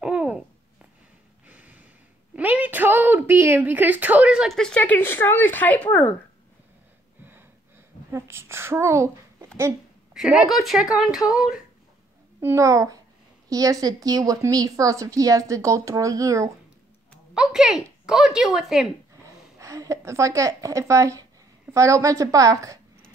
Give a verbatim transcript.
Oh. Maybe Toad beat him because Toad is like the second strongest hyper. That's true. And should I go check on Toad? No. He has to deal with me first if he has to go through you. Okay, go deal with him. If I get if I if I don't make it back,